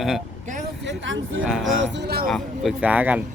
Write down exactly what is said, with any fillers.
แกก็เสียตังค์ซื้อเออซื้อเหล้าปรึกษากัน